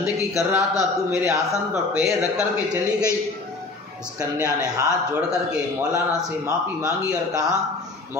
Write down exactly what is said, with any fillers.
बंदगी कर रहा था, तू मेरे आसन पर पैर रख कर के चली गई। उस कन्या ने हाथ जोड़ कर के मौलाना से माफ़ी मांगी और कहा,